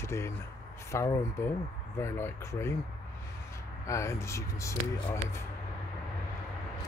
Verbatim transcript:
in Farrow and Ball, very light cream, and as you can see I've